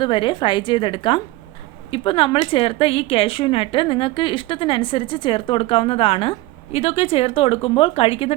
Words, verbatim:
അതുവരെ ഫ്രൈ ചെയ്തെടുക്കാം. ഇപ്പോൾ നമ്മൾ ചേർത്ത ഈ കാഷ്യൂ നട്ട് നിങ്ങൾക്ക് ഇഷ്ടത്തിനനുസരിച്ച് ചേർത്ത് കൊടുക്കാവുന്നതാണ്. ഇതൊക്കെ ചേർത്ത് കൊടുക്കുമ്പോൾ കഴിക്കുന്ന